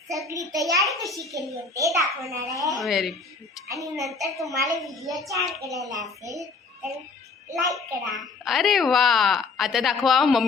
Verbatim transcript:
सगळी तयारी कशी केली आहे ते दाखवणार आहे. Very good. आणि नंतर तुम्हाला व्हिडिओ छान केलेला असेल तर लाईक करा. अरे वा, आता दाखवा मम्मी.